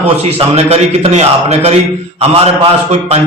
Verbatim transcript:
कोशिश हमने करी, कितनी आपने करी। हमारे पास कोई